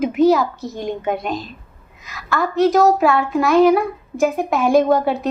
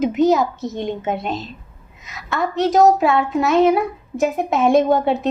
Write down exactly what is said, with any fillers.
भी आपकी हीलिंग कर रहे हैं। आपकी जो प्रार्थनाएं है ना, जैसे पहले हुआ करती